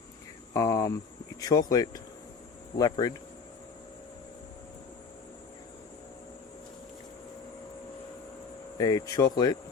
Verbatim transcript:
um, a chocolate leopard, a chocolate